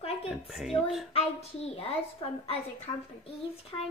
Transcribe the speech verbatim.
Like it's stealing ideas from other companies, kind of.